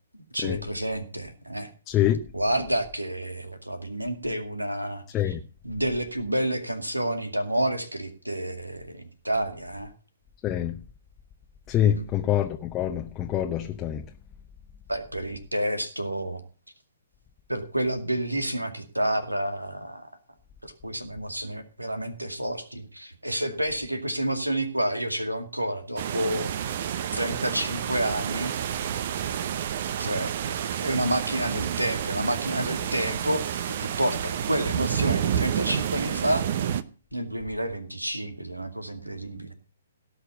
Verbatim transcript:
Ce l'ho sì, presente, eh. sì, Guarda che è probabilmente una sì, delle più belle canzoni d'amore scritte in Italia, eh. sì, sì, concordo, concordo, concordo assolutamente. Sai, per il testo, per quella bellissima chitarra, per cui sono emozioni veramente forti. E se pensi che queste emozioni qua io ce le ho ancora dopo trentacinque anni, cioè è una macchina del tempo, una macchina del tempo, porta quelle emozioni qui in Cinema nel duemilaventicinque, è una cosa incredibile.